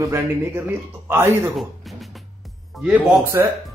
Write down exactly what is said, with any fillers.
branding नहीं करनी है तो आइए देखो, ये बॉक्स है